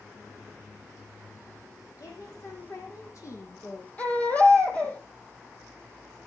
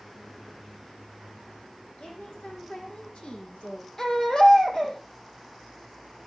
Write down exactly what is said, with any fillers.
Give me some brain cheese.